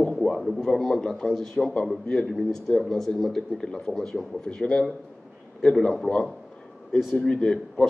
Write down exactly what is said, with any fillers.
Pourquoi le gouvernement de la transition, par le biais du ministère de l'enseignement technique et de la formation professionnelle et de l'emploi, et celui des postes